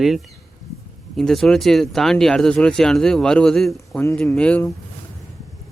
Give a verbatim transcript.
இந்த சுழற்சியை தாண்டி அடுத்த சுழற்சியானது வருவது கொஞ்சம் மேலும்